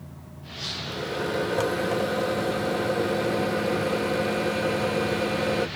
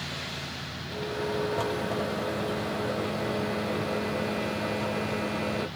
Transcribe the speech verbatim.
(no speech)